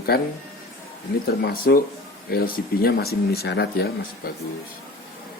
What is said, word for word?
Kan ini termasuk L C B-nya masih memenuhi syarat ya, masih bagus.